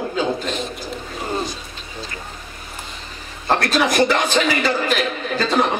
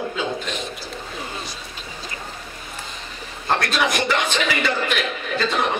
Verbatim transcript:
होते हैं। हम इतना खुदा से नहीं डरते जितना